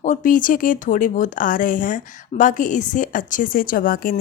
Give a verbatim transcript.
और पीछे के थोड़े बहुत आ रहे हैं, बाकी इसे अच्छे से चबा के